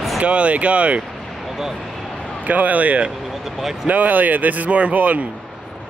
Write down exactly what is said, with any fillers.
Go, Elliot, go. Hold on. Go, Elliot. No, Elliot, this is more important.